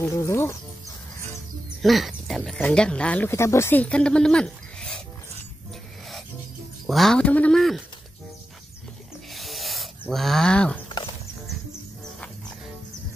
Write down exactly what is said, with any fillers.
dulu. Nah, kita ambil keranjang lalu kita bersihkan teman-teman. Wow teman-teman, wow.